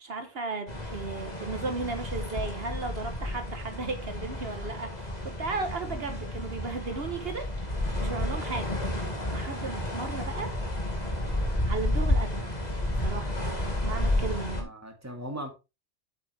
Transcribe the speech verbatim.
مش عارفه النظام هنا ماشي ازاي، هل لو ضربت حد حد هيكلمني ولا لا. كنت اخده جنب، كانوا بيبهدلوني كده مش بعملهم حاجه، لحد ما مره بقى علمتهم الادب صراحه معنى الكلمه. تمام. هما